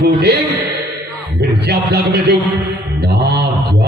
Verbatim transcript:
Kuning bersiap-siap ke baju. Nah,